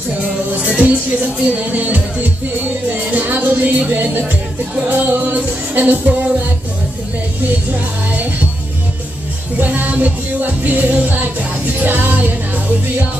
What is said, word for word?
So the beaches are feeling an empty feeling. I believe in the faith that grows, and the four-right chords can make me dry. When I'm with you I feel like I could die, and I would be all